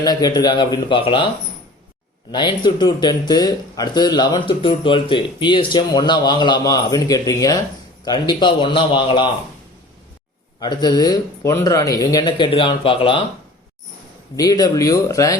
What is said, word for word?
என்ன கேட்டிருக்காங்க அப்படின்னு பார்க்கலாம். நைன்த்து டு டென்த்து அடுத்து லெவன்த்து டு டுவெல்த்து பிஎஸ்டிஎம் ஒன்றா வாங்கலாமா அப்படின்னு கேட்டிருக்கீங்க. கண்டிப்பாக ஒன்றா வாங்கலாம். அடுத்தது பொன்ராணி, இவங்க என்ன கேட்டிருக்காங்கன்னு பார்க்கலாம். DW rank